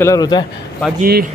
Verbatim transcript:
Colour होता है। बाकी